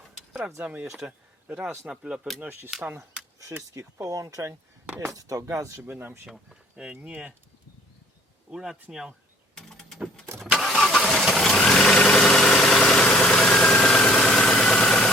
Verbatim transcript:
Sprawdzamy jeszcze raz na dla pewności stan wszystkich połączeń. Jest to gaz, żeby nam się nie ulatniał.